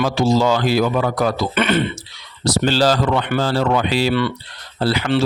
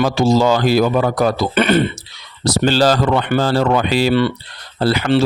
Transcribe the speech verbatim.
warahmatullahi wabarakatuh. Bismillahirrahmanirrahim. Alhamdulillah.